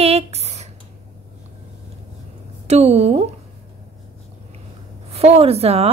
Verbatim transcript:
six, two, four,